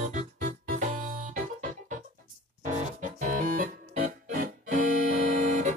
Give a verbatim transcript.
(no speech)